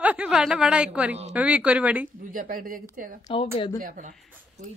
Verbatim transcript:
पढ़ना पड़ा एक बारी भी एक बारी पढ़ी दूजा पैकेट जे किथे हैगा ओ पे उधर अपना